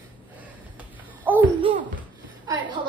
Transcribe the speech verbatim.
Oh no! Alright, hold on.